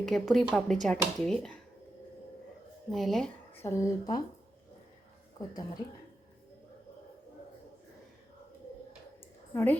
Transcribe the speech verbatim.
ಇದಕ್ಕೆ ಪುರಿ ಪಾಪಡಿ ಚಾಟ್ ಅಂತೀವಿ. ಮೇಲೆ ಸ್ವಲ್ಪ ಕೊತ್ತಂಬರಿ ನೋಡಿ,